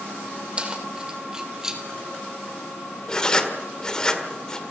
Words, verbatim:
(no speech)